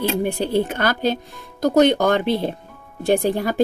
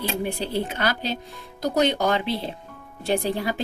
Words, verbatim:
इनमें से एक आप है तो कोई और भी है। जैसे यहाँ पे